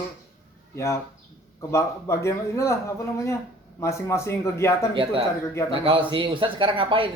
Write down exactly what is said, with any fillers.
ya ke bagian inilah apa namanya masing-masing kegiatan, kegiatan gitu, cari kegiatan. Nah kalau si Ustadz sekarang ngapain?